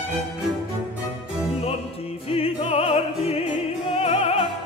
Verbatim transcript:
Non ti fidar di